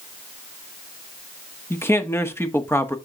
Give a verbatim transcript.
You can't nurse people proper.